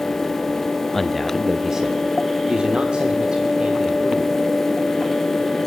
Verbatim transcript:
Undoubtedly, he said. These are not sentiments we can't improve.